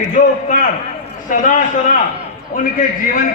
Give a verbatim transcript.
जो उपकार सदा सदा उनके जीवन